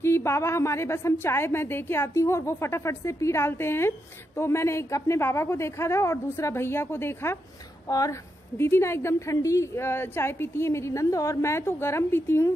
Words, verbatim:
कि बाबा हमारे बस हम चाय मैं दे के आती हूँ और वो फटाफट से पी डालते हैं। तो मैंने एक अपने बाबा को देखा था और दूसरा भैया को देखा। और दीदी ना एकदम ठंडी चाय पीती है मेरी नंद, और मैं तो गर्म पीती हूँ।